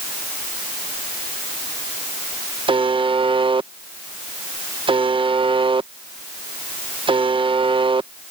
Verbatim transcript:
(no speech)